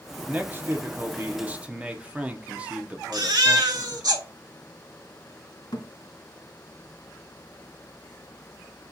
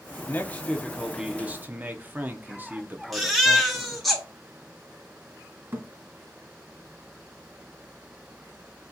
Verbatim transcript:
Next difficulty is to make Frank conceive the part of Falkland.